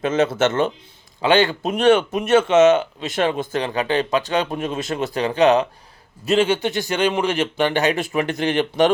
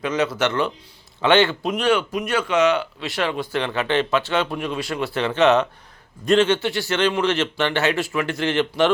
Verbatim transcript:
పిల్లల యొక్క ధరలో. అలాగే పుంజు పుంజు యొక్క విషయానికి వస్తే కనుక, అంటే పచ్చకాయ పుంజు యొక్క విషయానికి వస్తే కనుక దీనికి ఎత్తు వచ్చేసి ఇరవై మూడుగా చెప్తున్నారు, అంటే హైట్ ట్వంటీ త్రీగా చెప్తున్నారు.